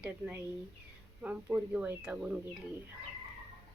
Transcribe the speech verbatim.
भेटत नाही. मग पोरगी वैतागून गेली.